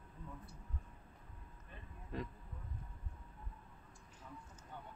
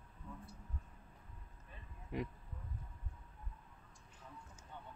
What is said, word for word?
Hmm.